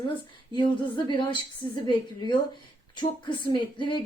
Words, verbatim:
Yıldızlı bir aşk sizi bekliyor. Çok kısmetli ve